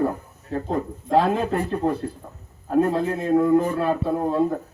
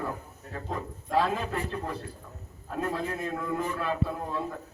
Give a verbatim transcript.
చెప్పొద్దు, దాన్నే పెంచి పోషిస్తాం. అన్ని మళ్ళీ నేను నూరు నాటుతాను వంద